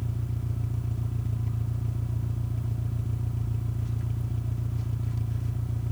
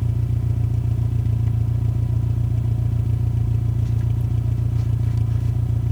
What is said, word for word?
(no speech)